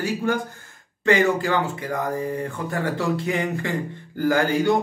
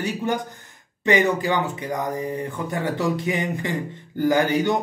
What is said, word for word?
películas, pero que vamos, que la de J R Tolkien la he leído